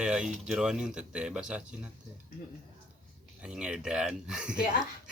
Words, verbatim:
Kayak jeroan yang teteh bahasa Cina teh. Aing edan. Ya.